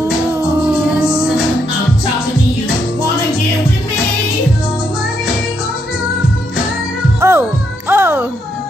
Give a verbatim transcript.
Oh yes, son, I'm talking to you. Wanna get with me? Oh, oh.